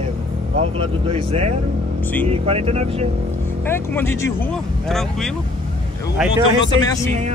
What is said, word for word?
Válvula do dois zero e quarenta e nove G. É, comandinho de rua, é. Tranquilo. Eu Aí montei o meu também assim.